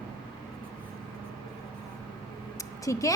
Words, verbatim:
ठीक है।